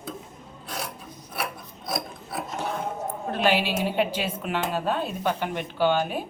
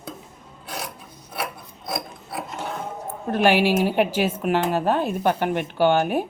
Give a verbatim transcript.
ఇప్పుడు లైనింగ్ని కట్ చేసుకున్నాం కదా, ఇది పక్కన పెట్టుకోవాలి.